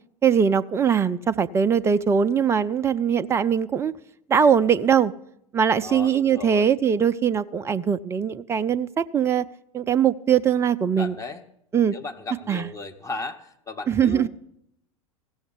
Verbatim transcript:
cái gì nó cũng làm cho phải tới nơi tới chốn, nhưng mà đúng thật hiện tại mình cũng đã ổn định đâu. Mà lại suy nghĩ như thế thì đôi khi nó cũng ảnh hưởng đến những cái ngân sách, ơ, những cái mục tiêu tương lai của mình. Chuẩn đấy. Ừm, Nếu bạn gặp chắc nhiều là người quá và bạn cứ